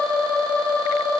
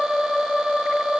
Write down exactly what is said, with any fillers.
(no speech)